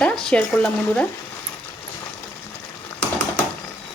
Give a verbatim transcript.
Share করলাম বন্ধুরা।